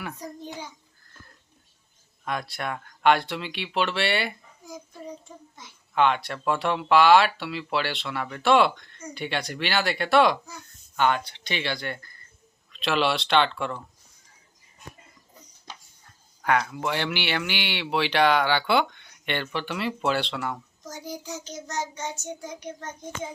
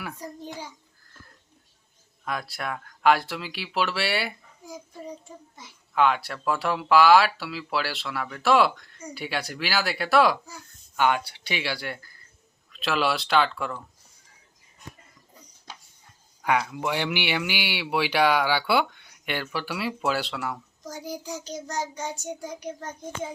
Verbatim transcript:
না সামিরা। আচ্ছা আজ তুমি কি পড়বে? প্রথম পাঠ। আচ্ছা প্রথম পাঠ তুমি পড়ে শোনাবে তো? ঠিক আছে, বিনা দেখে তো? আচ্ছা ঠিক আছে, চলো স্টার্ট করো। হ্যাঁ এমনি এমনি বইটা রাখো, এরপর তুমি পড়ে শোনাও। পরে থাকে বাঘ, গাছে থাকে পাখি।